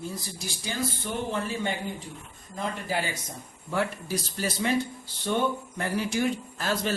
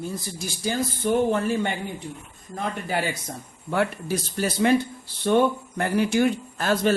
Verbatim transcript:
means distance show only magnitude, not direction, but displacement show magnitude as well